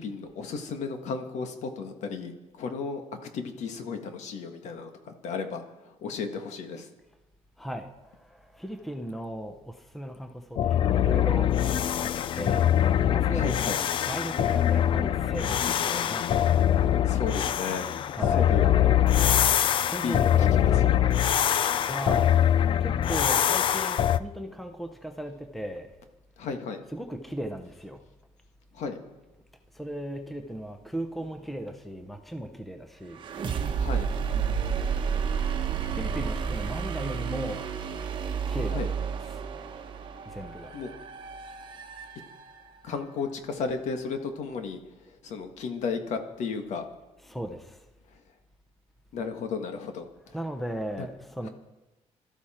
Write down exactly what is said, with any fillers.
ピンのおすすめの観光スポットだったり、このアクティビティすごい楽しいよみたいなのとかってあれば教えてほしいです。はい、フィリピンのおすすめの観光スポットはそうですね、セブンいいの聞きますね。結構最近本当に観光地化されてて、はいはい、すごく綺麗なんですよ。はい。それ綺麗っていうのは空港も綺麗だし、街も綺麗だし、はい、フィリピンの人のマニラよりも綺麗だと思います、はい、全部が。もう観光地化されて、それとともにその近代化っていうか。そうです。なるほどなるほど。なのでその